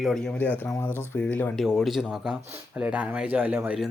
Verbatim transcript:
ഓടിക്കാൻ പറ്റി അത്രമാത്രം സ്പീഡിൽ വണ്ടി ഓടിച്ച് നോക്കാം, അല്ലെ ഡാമേജോ അല്ല വരും